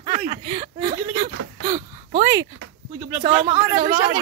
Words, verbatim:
Uy! So, mauna to siya.